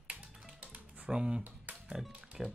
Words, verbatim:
from head cap.